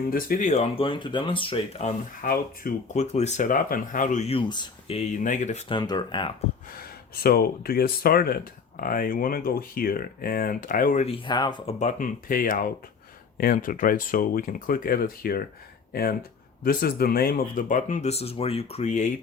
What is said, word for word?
In this video I'm going to demonstrate on how to quickly set up and how to use a Negative Tender app. So to get started, I want to go here, and I already have a button payout entered, right? So we can click edit here, and this is the name of the button. This is where you create